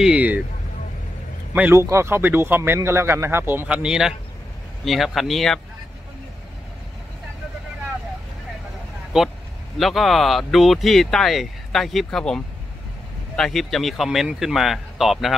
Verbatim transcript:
ที่ไม่รู้ก็เข้าไปดูคอมเมนต์กันแล้วกันนะครับผมคันนี้นะนี่ครับคันนี้ครับกดแล้วก็ดูที่ใต้ใต้คลิปครับผมใต้คลิปจะมีคอมเมนต์ขึ้นมาตอบนะครับ